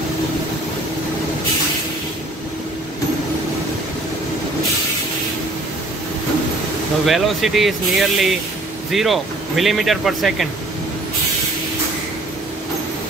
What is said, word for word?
The velocity is nearly zero millimeter per second.